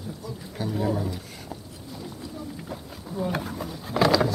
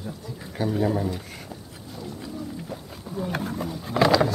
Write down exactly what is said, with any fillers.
Cambiamos.